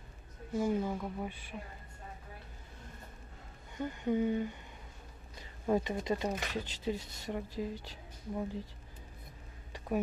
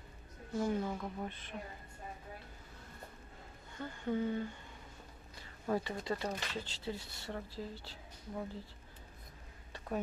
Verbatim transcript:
Намного больше. Угу. Ой, это вот это вообще четыреста сорок девять. Обалдеть.